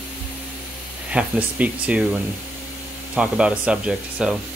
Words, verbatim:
having to speak to and talk about a subject. So